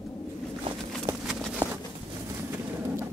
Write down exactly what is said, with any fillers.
(no speech)